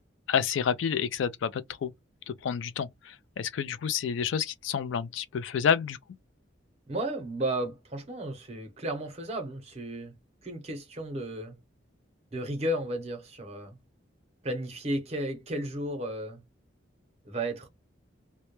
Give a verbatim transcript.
assez rapide et que ça te va pas trop te prendre du temps. Est-ce que du coup, c'est des choses qui te semblent un petit peu faisables du coup? Mouais, bah, franchement, c'est clairement faisable. C'est qu'une question de de rigueur, on va dire, sur, heu, planifier quel quel jour, heu, va être